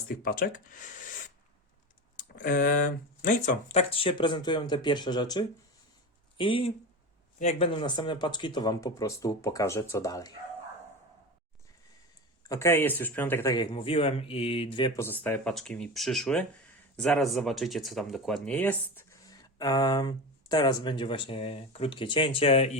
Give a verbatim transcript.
z tych paczek. No i co? Tak się prezentują te pierwsze rzeczy i jak będą następne paczki, to Wam po prostu pokażę, co dalej. Ok, jest już piątek, tak jak mówiłem, i dwie pozostałe paczki mi przyszły. Zaraz zobaczycie, co tam dokładnie jest. Um, teraz będzie właśnie krótkie cięcie i